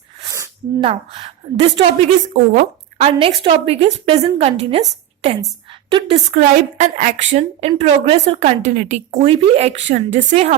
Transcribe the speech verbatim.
Now, this topic is over. Our next topic is present continuous tense. To describe an action in progress or continuity, कोई भी action जिसे हम